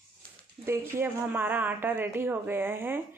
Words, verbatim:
देखिए अब हमारा आटा रेडी हो गया है।